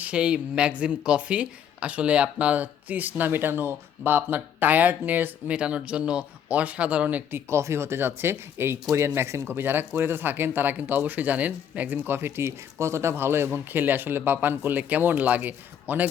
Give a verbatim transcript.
সেই Maxim coffee আসলে আপনার তৃষ্ণা মেটানো বা আপনার টায়ার্ডনেস মেটানোর জন্য অসাধারণ একটি কফি হতে যাচ্ছে এই কোরিয়ান ম্যাক্সিম কফি। যারা কোরিয়াতে থাকেন তারা কিন্তু অবশ্যই জানেন ম্যাক্সিম কফিটি কতটা ভালো এবং খেলে আসলে বা পান করলে কেমন লাগে। অনেক